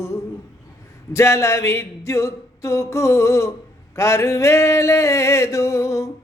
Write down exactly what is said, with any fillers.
జల విద్యుత్తుకు కరువే లేదు.